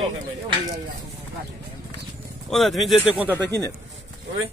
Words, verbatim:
Ô Neto, vem dizer teu contato aqui, Neto. Oi?